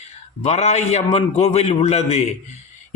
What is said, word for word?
வராகி அம்மன் கோவில் உள்ளது.